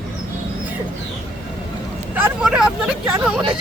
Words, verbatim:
তারপরে আপনারা কেন আমাদের